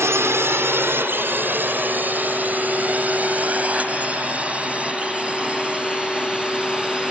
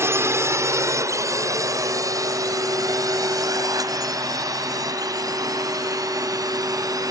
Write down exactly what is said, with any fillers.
(no speech)